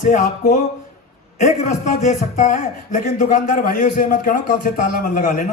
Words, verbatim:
से आपको एक रास्ता दे सकता है, लेकिन दुकानदार भाइयों से मत कहो कल से ताला मत लगा लेना।